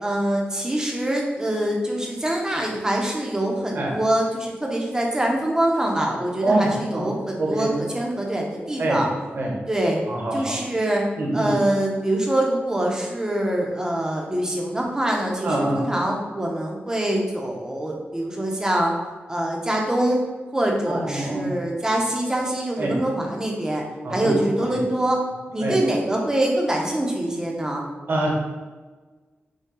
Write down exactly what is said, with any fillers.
呃，其实，呃，就是加拿大还是有很哎，多，就是特别是在自然风光上吧，我觉得还是有哦很多可，OK，圈可点的地方。哎哎，对，就好好好，是嗯嗯呃，比如说，如果是呃旅行的话呢，其实通嗯，常我们会走，比如说像呃加东或哦者是哦，加西，加西就是温哥哎，华那边，啊，还有就是多伦温哥华，哎多。你对哎，哪个会更感兴趣一些呢？呃